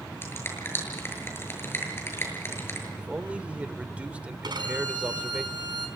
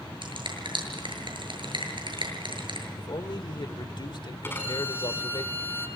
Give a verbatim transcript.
If only he had reduced and compared his observations.